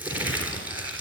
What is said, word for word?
(no speech)